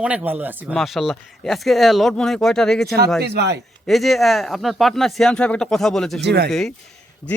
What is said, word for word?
অনেক ভালো আছি ভাই মাশাআল্লাহ। আজকে লট মনে হয় কয়টা রেখেছেন ভাই? ভাই এই যে আপনার পার্টনার সিয়াম সাহেব একটা কথা বলেছে শুরুতেই